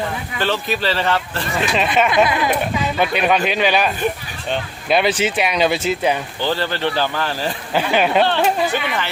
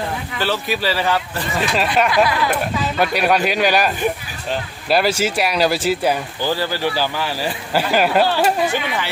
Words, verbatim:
ไปลบคลิปเลยนะครับมันเป็นคอนเทนต์ไปแล้วเดี๋ยวไปชี้แจงเดี๋ยวไปชี้แจงโอ้เดี๋ยวไปโดนดราม่าเนอะ